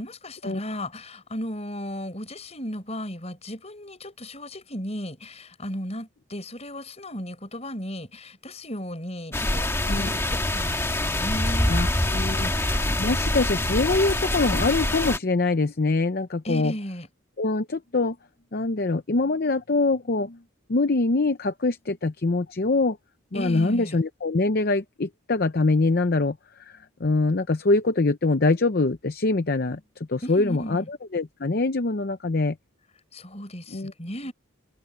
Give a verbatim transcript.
もしかしたら、あの、ご自身の場合は自分にちょっと正直に、あの、なって、それを素直に言葉に出すように、ちょっと工夫してみてもいいですかね。もしかしてそういうこともあるかもしれないですね。なんかえこえ、う、うん、ちょっと、なんだろう、今までだと、こう、無理に隠してた気持ちを、えまあ、なんでしょうえ、ね、こう年齢がいいったがために、なんだろう、うん、なんかそういうこと言っても大丈夫だし、みたいな、ちょっとうんそういうのもあるんうん。ですかね、自分の中で。そうですうん。ね。